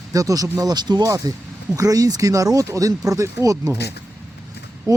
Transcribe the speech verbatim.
для того, щоб налаштувати український народ один проти одного.